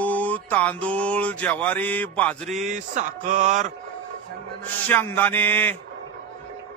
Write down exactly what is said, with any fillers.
तांदूळ, ज्वारी, बाजरी, साखर, शेंगदाणे